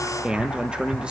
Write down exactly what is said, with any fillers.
and on turning to